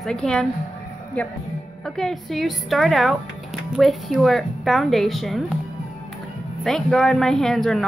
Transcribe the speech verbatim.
I can. Yep. Okay, so you start out with your foundation. Thank God my hands are not